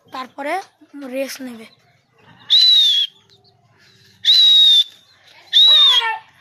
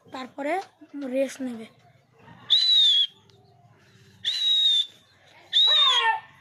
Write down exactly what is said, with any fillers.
তারপরে রেস্ট নেবে।